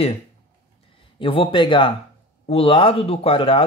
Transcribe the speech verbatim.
Eu vou pegar o lado do quadrado